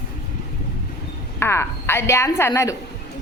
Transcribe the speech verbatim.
dance అన్నారు